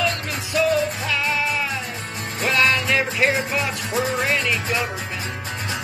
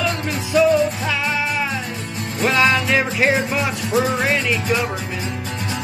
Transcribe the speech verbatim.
Been so tired when I never cared much for any government.